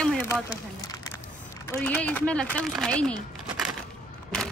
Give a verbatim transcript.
मुझे बहुत पसंद है। और ये इसमें लगता है कुछ है ही नहीं।